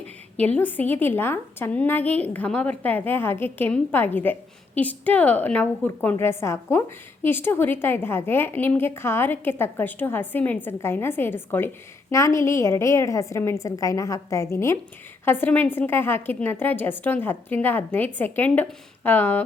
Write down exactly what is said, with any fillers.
ಎಲ್ಲೂ ಸೀದಿಲ್ಲ, ಚೆನ್ನಾಗಿ ಘಮ ಬರ್ತಾ ಇದೆ, ಹಾಗೆ ಕೆಂಪಾಗಿದೆ. ಇಷ್ಟು ನಾವು ಹುರ್ಕೊಂಡ್ರೆ ಸಾಕು. ಇಷ್ಟು ಹುರಿತಾ ಇದ್ದ ಹಾಗೆ ನಿಮಗೆ ಖಾರಕ್ಕೆ ತಕ್ಕಷ್ಟು ಹಸಿಮೆಣಸಿನ್ಕಾಯಿನ ಸೇರಿಸ್ಕೊಳ್ಳಿ. ನಾನಿಲ್ಲಿ ಎರಡೇ ಎರಡು ಹಸಿರು ಮೆಣಸಿನ್ಕಾಯಿನ ಹಾಕ್ತಾಯಿದ್ದೀನಿ. ಹಸಿರು ಮೆಣಸಿನ್ಕಾಯಿ ಹಾಕಿದ ನಂತರ ಜಸ್ಟ್ ಒಂದು ಹತ್ತರಿಂದ ಹದಿನೈದು ಸೆಕೆಂಡ್